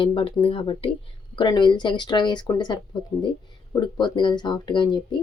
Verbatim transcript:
Time పడుతుంది కాబట్టి ఒక రెండు విజిల్స్ ఎక్స్ట్రా వేసుకుంటే సరిపోతుంది, ఉడికిపోతుంది కదా సాఫ్ట్గా అని చెప్పి.